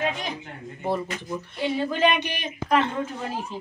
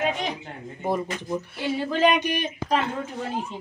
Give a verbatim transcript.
बोल कुछ बोल। इन्हें बोले कि कान रोटी बनी थी।